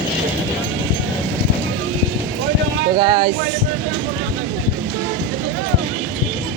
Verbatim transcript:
So guys,